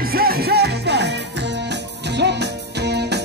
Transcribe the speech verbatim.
Zop, zop! Zop!